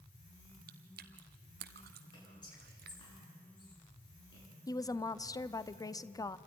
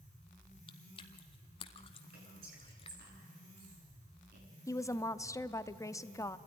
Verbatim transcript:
He was a monster by the grace of God.